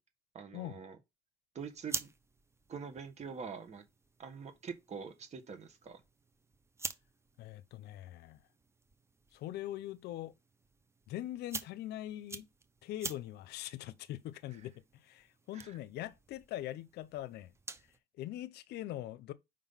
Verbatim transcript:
あうん。の、ドイツ語の勉強は、まあ、あんま、結構していたんですか？えーっとね、それを言うと、全然足りない程度にはしてたっていう感じで、本当にね、やってたやり方はね、エヌエイチケー のど